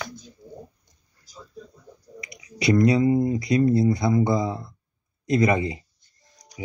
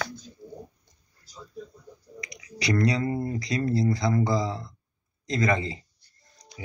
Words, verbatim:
김영, 김영삼과 이별하기.